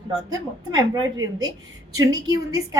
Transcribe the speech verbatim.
cloth మొత్తం embroidery ఉంది, చున్నీకి ఉంది,